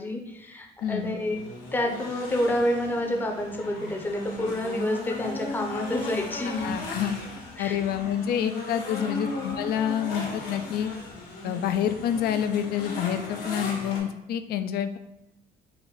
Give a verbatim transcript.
आणि त्यात मग तेवढा वेळ मला माझ्या बाबांसोबत भेटायचा, नाही तर पूर्ण दिवस ते त्यांच्या कामातच जायची. अरे वाह! म्हणजे एकदाचच म्हणजे तुम्हाला म्हणतात ना, की अ, बाहेर पण जायला भेटेल, बाहेरचा पण अनुभव म्हणजे क्विक एन्जॉय